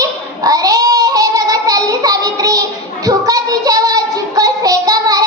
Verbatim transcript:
अरे हे बघा चालली सावित्री, थुका तुझ्यावर चिकट फेका मारा